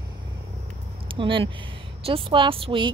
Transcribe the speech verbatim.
And then just last week,